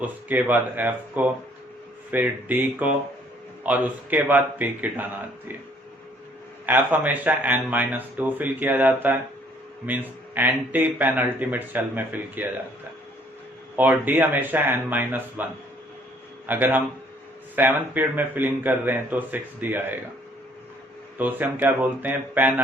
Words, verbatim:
उसके बाद एफ को, फिर डी को और उसके बाद पी की टर्न आती है। एफ हमेशा एन माइनस टू फिल किया जाता है, मीन्स एंटी पेनल्टीमेट सेल में फिल किया जाता है, और डी हमेशा एन माइनस वन। अगर हम सेवन्थ पीरियड में फिलिंग कर रहे हैं तो सिक्स डी आएगा, तो उसे हम क्या बोलते हैं, पेन